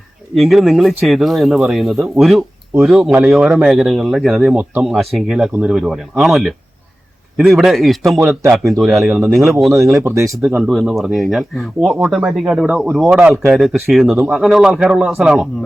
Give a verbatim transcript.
എങ്കിലും നിങ്ങൾ ചെയ്തത് എന്ന് പറയുന്നത് ഒരു ഒരു മലയോര മേഖലകളിലെ ജനതയെ മൊത്തം ആശങ്കയിലാക്കുന്ന ഒരു പരിപാടിയാണ്, ആണോ അല്ലേ? ഇത് ഇവിടെ ഇഷ്ടം പോലെ ടാപ്പിംഗ് തൊഴിലാളികളുണ്ട്. നിങ്ങൾ പോകുന്ന നിങ്ങൾ ഈ പ്രദേശത്ത് കണ്ടു എന്ന് പറഞ്ഞു കഴിഞ്ഞാൽ ഓട്ടോമാറ്റിക്കായിട്ട് ഇവിടെ ഒരുപാട് ആൾക്കാർ കൃഷി ചെയ്യുന്നതും അങ്ങനെയുള്ള ആൾക്കാരുള്ള സ്ഥലമാണോ?